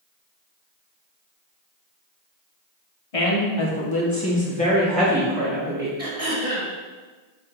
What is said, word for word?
And as the lid seems very heavy for an epibaby.